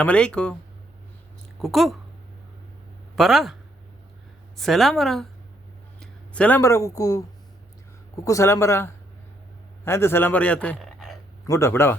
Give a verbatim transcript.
Assalamualaikum. Kuku. Para. Salam bara. Salam bara Kuku. Kuku സലാം പറ. അതെന്താ സലാം പറയാത്തെ? ഇങ്ങോട്ടോ ഇവിടെ വാ.